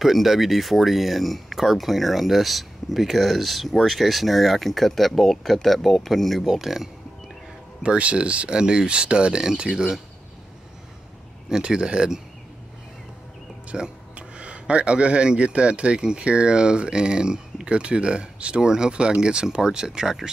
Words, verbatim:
putting W D forty and carb cleaner on this, because worst case scenario I can cut that bolt, cut that bolt, put a new bolt in, versus a new stud into the into the head. So alright, I'll go ahead and get that taken care of and go to the store, and hopefully I can get some parts at Tractor